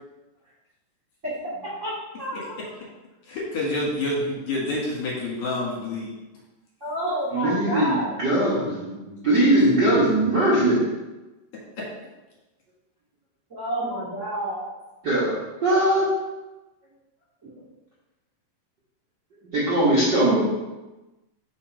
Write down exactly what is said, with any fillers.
Cause your your your dentures make your gums bleed. Oh my Bleeding God. gums. Bleeding gums, mercy. Oh my God. Yeah. Ah, they call me stomach.